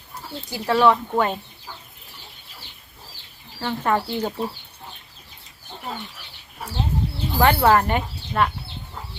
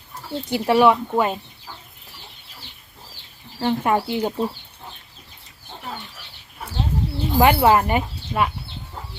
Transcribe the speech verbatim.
นี่กินตลอดกล้วยน้องสาวจีกับปูหวานหวานเลยละ